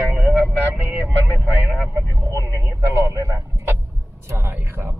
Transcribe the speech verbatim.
นะครับน้ำนี้มันไม่ใสนะครับมันจะขุ่นอย่างนี้ตลอดเลยนะใช่ครับ